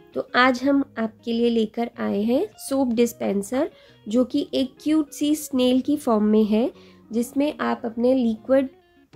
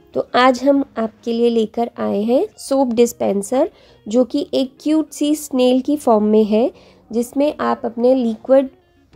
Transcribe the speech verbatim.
तो आज हम आपके लिए लेकर आए हैं सोप डिस्पेंसर, जो कि एक क्यूट सी स्नेल की फॉर्म में है, जिसमें आप अपने लिक्विड